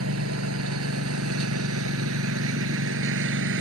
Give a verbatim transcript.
(no speech)